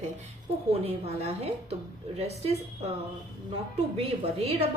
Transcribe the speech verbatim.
वो होने वाला है। तो rest is not to be worried about